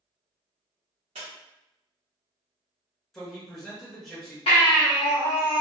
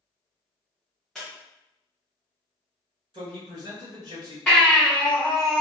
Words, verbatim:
So he presented the gypsy